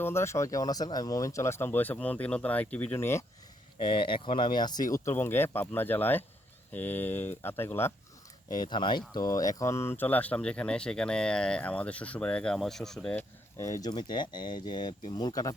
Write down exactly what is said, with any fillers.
বন্ধুরা সবাই কেমন আছেন? আমি মোমিন, চলে আসলাম ভয়েস অফ মোমিন থেকে নতুন আরেকটি ভিডিও নিয়ে। এখন আমি আছি উত্তরবঙ্গে পাবনা জেলায় আতাইকুলা থানায়। তো এখন চলে আসলাম যেখানে, সেখানে আমাদের শ্বশুরবাড়ি, আমার শ্বশুরের জমিতে যে মূল কাটা